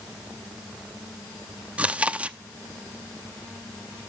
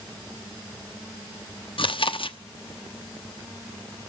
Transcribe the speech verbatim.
(no speech)